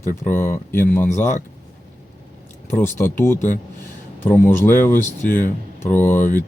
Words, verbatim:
Про Інманзак, про статути, про можливості, про від,